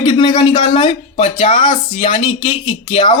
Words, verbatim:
कितने का निकालना है, पचास, यानी कि इक्यावन